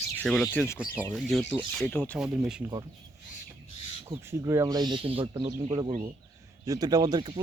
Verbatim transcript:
সেগুলো চেঞ্জ করতে হবে, যেহেতু এটা হচ্ছে আমাদের মেশিন ঘর। খুব শীঘ্রই আমরা এই মেশিন ঘরটা নতুন করে করবো, যেহেতু এটা আমাদেরকে